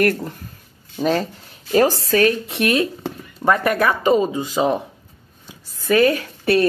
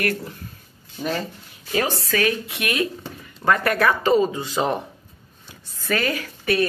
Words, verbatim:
Digo, né? Eu sei que vai pegar todos, ó. Certeza.